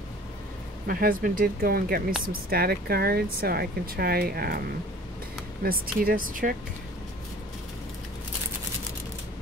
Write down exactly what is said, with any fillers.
My husband did go and get me some static guards so I can try um, Miss Tita's trick.